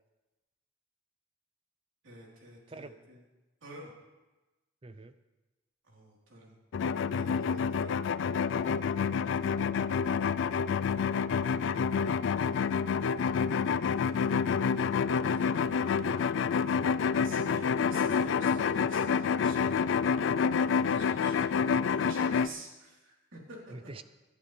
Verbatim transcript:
Evet, evet, Tarım. evet, evet. Tarım. Hı hı. O, tarım. Nasıl nasıl yapıyorsun? Nasıl yapıyorsun? Hiçbir şey yapamıyorsun. Yaşamaz. Müthiş.